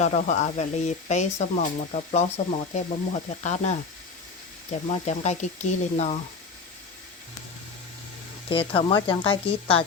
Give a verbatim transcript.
đó họ à về lì bé sớm mỏng một đó plo sớm mỏng theo bấm một theo cá nè chấm mà chấm cái kí kí lên nó thì thợ mới chấm cái kí ta